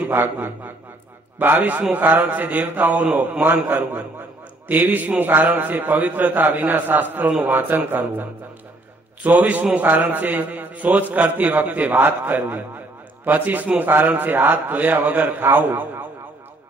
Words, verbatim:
बावीसमું કારણ છે દેવતાઓનું અપમાન કરવું। तेवीसમું કારણ છે પવિત્રતા વિના શાસ્ત્રોનું વાંચન કરવું। ચોવીસમું કારણ છે સોચ કરતી વખતે વાત કરવી। પચીસમું કારણ છે હાથ ધોયા વગર ખાવું।